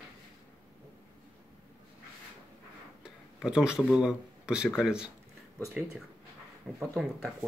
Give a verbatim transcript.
Потом что было после колец? После этих? Ну, потом вот так вот.